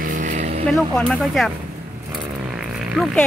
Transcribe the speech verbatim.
เป็นลูกอ่อนมันก็จะลูกแก่